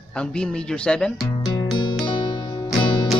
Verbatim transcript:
ang B major seven,